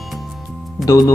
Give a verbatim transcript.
दोनों